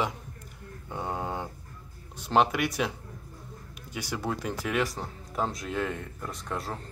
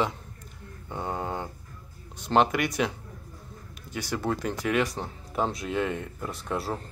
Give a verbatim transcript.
Смотрите, если будет интересно, там же я и расскажу.